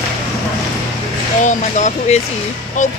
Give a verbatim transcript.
Oh my god, hoe is hij? Oh.